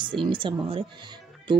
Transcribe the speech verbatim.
Sì, mis amore, tu